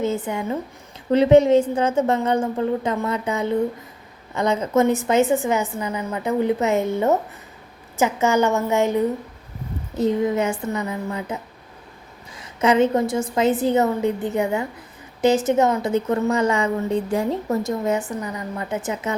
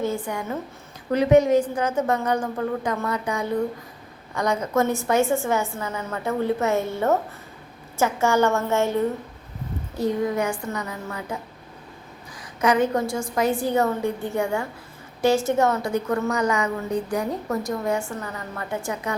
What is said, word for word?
వేసాను. ఉల్లిపాయలు వేసిన తర్వాత బంగాళదుంపలు, టమాటాలు, అలాగ కొన్ని స్పైసెస్ వేస్తున్నాను అనమాట. ఉల్లిపాయల్లో చెక్క, లవంగాయలు ఇవి వేస్తున్నాను అనమాట. కర్రీ కొంచెం స్పైసీగా ఉండిద్ది కదా, టేస్ట్గా ఉంటుంది, కుర్మా లాగా ఉండిద్ది అని కొంచెం వేస్తున్నాను అనమాట చెక్క